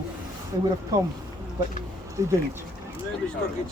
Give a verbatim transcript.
they would have come, but they didn't.